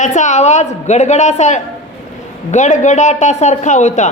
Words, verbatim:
त्याचा आवाज गडगडासा गडगडाटासारखा होता.